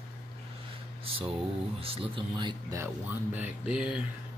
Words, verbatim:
So it's looking like that one back there